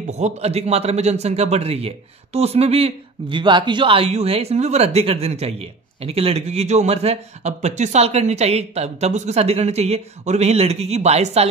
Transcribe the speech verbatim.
बहुत अधिक मात्रा में जनसंख्या बढ़ रही है, तो उसमें भी विवाह की जो आयु है इसमें भी वृद्धि कर देनी चाहिए। यानी कि लड़की की जो उम्र है अब पच्चीस साल करनी चाहिए, तब उसकी शादी करनी चाहिए, और वहीं लड़की की बाईस साल